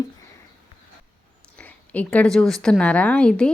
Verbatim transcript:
ఇక్కడ చూస్తున్నారా ఇది